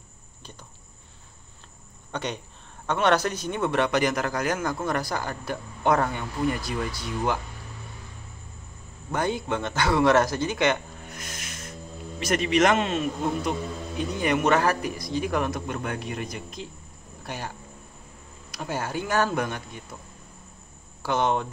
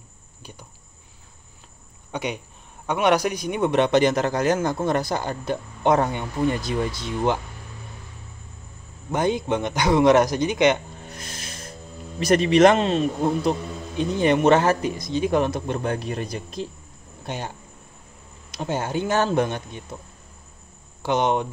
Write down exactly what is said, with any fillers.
gitu. Oke, aku ngerasa di sini beberapa di antara kalian, aku ngerasa ada orang yang punya jiwa-jiwa baik banget, aku ngerasa. Jadi kayak bisa dibilang untuk ini ya murah hati. Jadi kalau untuk berbagi rezeki kayak apa ya, ringan banget gitu. Kalau